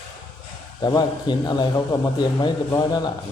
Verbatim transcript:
แต่ว่าหินอะไรเขาก็มาเตรียมไว้เรียบร้อยแล้วล่ะ